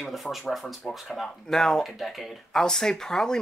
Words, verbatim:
when the first reference books come out in now, like a decade. I'll say probably